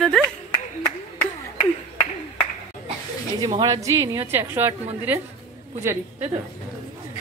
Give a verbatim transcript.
এই যে মহারাজজি, ইনি হচ্ছে একশো আট মন্দিরের পূজারী, তাই তো?